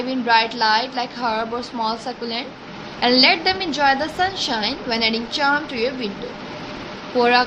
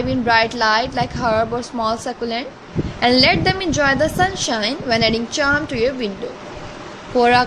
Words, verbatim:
in bright light like herb or small succulent, and let them enjoy the sunshine when adding charm to your window. Pour a